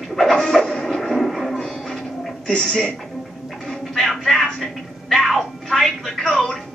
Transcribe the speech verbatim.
This is it. Fantastic. Now, type the code